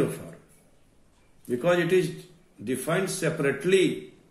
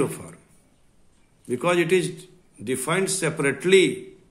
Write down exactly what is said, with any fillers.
Because it is defined separately